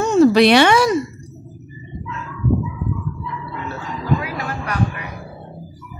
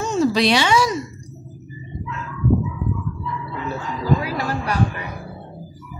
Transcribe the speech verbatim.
Ano ba yan? Lower naman bunker.